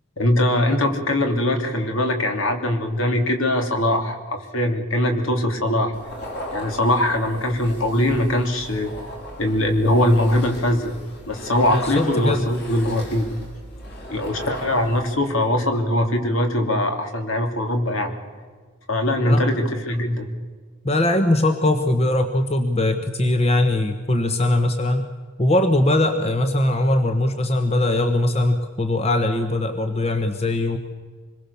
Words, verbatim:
انت انت بتتكلم دلوقتي، خلي بالك يعني عدى من قدامي كده صلاح، حرفيا كأنك بتوصف صلاح. يعني صلاح لما كان في المقاولين ما كانش ال- اللي هو الموهبة الفذة، بس هو عقليته بالظبط اللي كده. وصلته اللي هو فيه. لو اشتغل على نفسه فوصل اللي هو فيه دلوقتي وبقى أحسن لعيبة في أوروبا يعني. فلا، المنتاليتي لا، بتفرق جدا. بقى لعيب مثقف وبيقرا كتب كتير يعني كل سنة مثلا. وبرضه بدأ مثلا عمر مرموش مثلا بدأ ياخده مثلا كقدوة أعلى ليه، وبدأ برضه يعمل زيه.